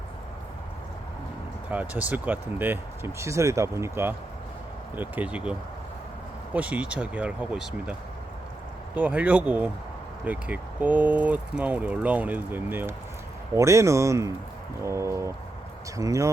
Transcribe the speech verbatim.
다 졌을 것 같은데 지금 시설이다 보니까 이렇게 지금 꽃이 이 차 개화를 하고 있습니다. 또 하려고 이렇게 꽃망울이 올라온 애들도 있네요. 올해는 어 작년